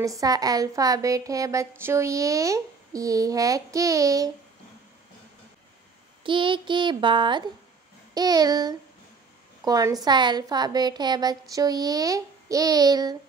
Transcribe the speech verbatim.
कौन सा अल्फ़ाबेट है बच्चों ये ये है के। के के बाद एल। कौन सा अल्फ़ाबेट है बच्चों ये एल।